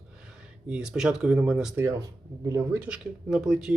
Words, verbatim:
І спочатку він у мене стояв біля витяжки на плиті,